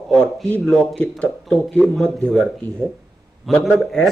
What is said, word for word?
और P block के तत्वों के मध्यवर्ती है। मतलब